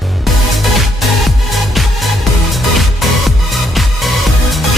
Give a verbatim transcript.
(no speech)